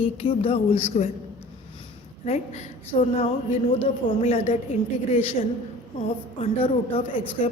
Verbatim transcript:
a cube the whole square, right? So now we know the formula that integration of under root of x square